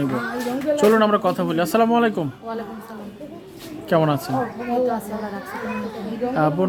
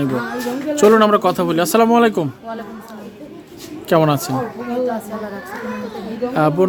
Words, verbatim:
চলুন আমরা কথা বলি। আসসালামু আলাইকুম। কেমন আছেন?